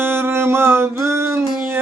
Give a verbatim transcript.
Kırmadın ya.